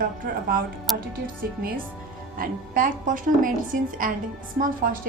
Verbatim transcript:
doctor about altitude sickness and pack personal medicines and small first